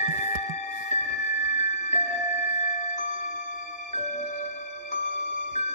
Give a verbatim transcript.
(no speech)